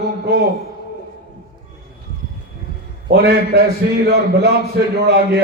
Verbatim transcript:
को उन्हें तहसील और ब्लॉक से जोड़ा गया।